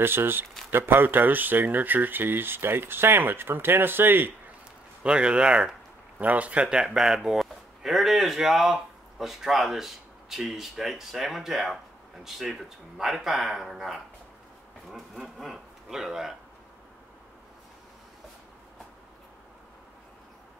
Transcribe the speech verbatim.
This is the Poto's Signature Cheesesteak Sandwich from Tennessee. Look at there. Now let's cut that bad boy. Here it is, y'all. Let's try this cheesesteak sandwich out and see if it's mighty fine or not. Mm-mm-mm. Look at that.